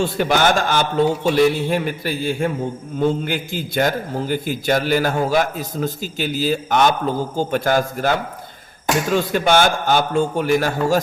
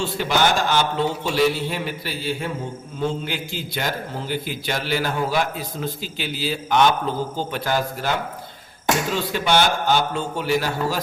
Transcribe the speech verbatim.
उसके बाद आप लोगों को लेनी है मित्र, ये है मूंगे की जड़। मूंगे की जड़ लेना होगा इस नुस्खे के लिए आप लोगों को पचास ग्राम मित्रों। उसके बाद आप लोगों को लेना होगा